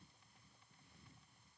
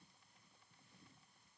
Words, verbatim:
(no speech)